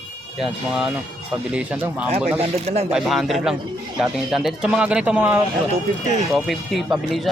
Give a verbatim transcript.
Yan, sa mga ano, pabilisan daw, maambo na. five hundred na lang. five hundred lang. Dating eight hundred. Sa mga ganito mga two fifty. two fifty pabilisan.